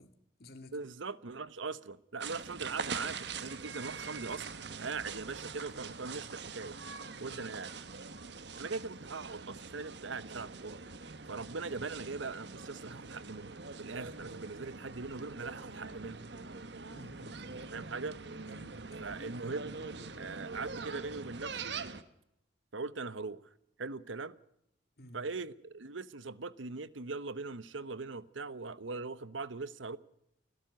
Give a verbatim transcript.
زلتين. بالظبط، ما نروحش اصلا، لا نروح صمد العقد معاك نادي الجيزه، نروح صمدي اصلا قاعد يا باشا كده وطنشت الحكايه قلت انا قاعد، انا جاي كده كنت هقعد اصلا السنه دي كنت قاعد بلعب كوره، فربنا جابها انا جاي بقى انا بص اصلا هاخد حق منه في الاخر، انا بالنسبه لي التحدي بيني وبينه انا رايح اخد حق منه، فاهم حاجه؟ فالمهم قعدت كده بيني وبين نفسي فقلت انا هروح، حلو الكلام. فايه بس مظبطت دنيتي ويلا بينا ومش يلا بينا وبتاع، ولا واخد بعضي ولسه هروح